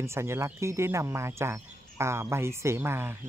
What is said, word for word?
เป็นสัญลักษณ์ที่ได้นำมาจากใบเสมา